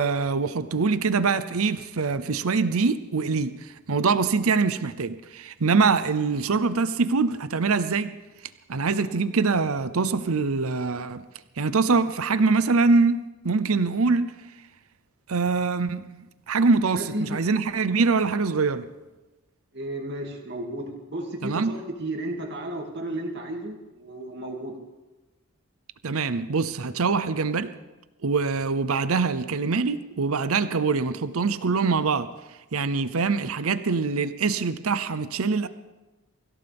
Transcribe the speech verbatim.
آه، وحطه لي كده بقى في ايه في, في شويه دقيق واقليه. موضوع بسيط يعني مش محتاج. انما الشوربه بتاعت السي فود هتعملها ازاي؟ انا عايزك تجيب كده طاسه في ال- يعني طاسه في حجم مثلا ممكن نقول آم، حجم متوسط، مش عايزين حاجه كبيره ولا حاجه صغيره. إيه ماشي موجودة. بص في تمام. صوصات كتير، انت تعالى واختار اللي انت عايزه وموجودة. تمام، بص هتشوح الجمبري و- وبعدها الكاليماري وبعدها الكابوريا، ما تحطهمش كلهم مع بعض. يعني فاهم الحاجات اللي القشر بتاعها متشال